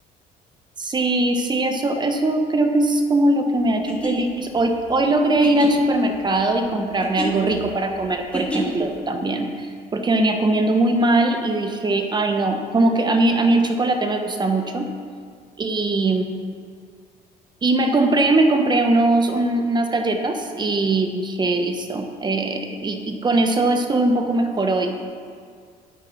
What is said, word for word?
Sí, sí, eso, eso creo que es como lo que me ha hecho feliz. Pues hoy, hoy logré ir al supermercado y comprarme algo rico para comer, por ejemplo, también, porque venía comiendo muy mal y dije, ay no, como que a mí, a mí el chocolate me gusta mucho y, y me compré, me compré unos, un- unas galletas y dije, listo, eh, y, y con eso estuve un poco mejor hoy.